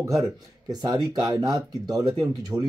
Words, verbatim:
घर के सारी कायनात की दौलतें उनकी झोली